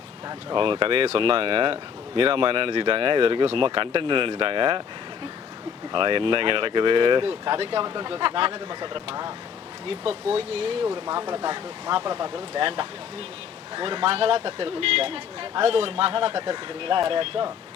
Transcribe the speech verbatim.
அவங்க கதையை சொன்னாங்க. மீராமா என்ன நினச்சிக்கிட்டாங்க, இது வரைக்கும் சும்மா கண்டென்ட் நினச்சிட்டாங்க. ஆனால் என்ன இங்கே நடக்குது? இப்போ போய் ஒரு மாப்பிள்ளை பார்க்க மாப்பிள்ளை பார்க்குறது வேண்டாம், ஒரு மகளாக தத்தெடுத்துக்கிங்க அல்லது ஒரு மகனாக தத்தெடுத்துக்கிறீங்களா யாரையாச்சும்?